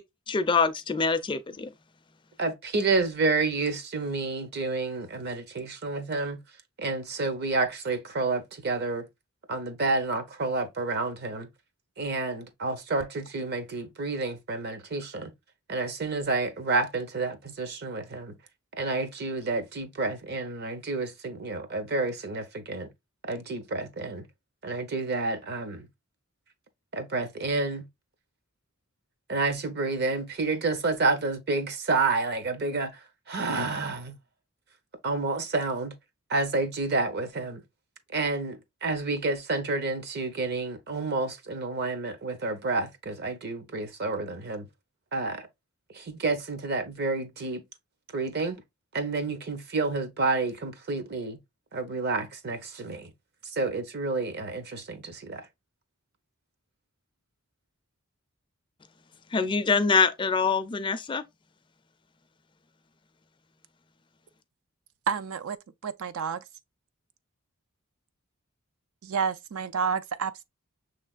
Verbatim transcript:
your dogs to meditate with you? Uh, Peter is very used to me doing a meditation with him, and so we actually curl up together on the bed, and I'll curl up around him, and I'll start to do my deep breathing for my meditation. And as soon as I wrap into that position with him, and I do that deep breath in, and I do a you know a very significant a deep breath in, and I do that um that breath in. And I should breathe in. Peter just lets out this big sigh, like a big uh, almost sound as I do that with him. And as we get centered into getting almost in alignment with our breath, because I do breathe slower than him, uh, he gets into that very deep breathing. And then you can feel his body completely uh, relax next to me. So it's really uh, interesting to see that. Have you done that at all, Vanessa? Um, with with my dogs? Yes, my dogs abs